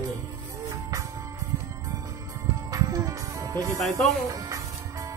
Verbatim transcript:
Oke, kita hitung